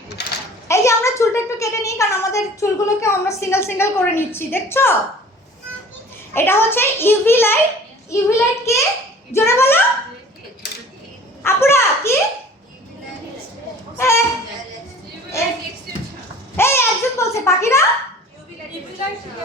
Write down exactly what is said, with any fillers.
এই যে আমরা চুলটা একটু কেটে নিই, কারণ আমাদের চুলগুলোকে আমরা সিঙ্গেল সিঙ্গেল করে নিচ্ছি, দেখছো? এটা হচ্ছে ইউভি লাইট। ইউভি লাইট কি জোরে বলো আপুরা, কি? এই একজন বলছে, বাকিরা